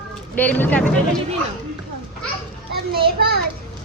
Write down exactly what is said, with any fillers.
Dairy milk આપી દેજો.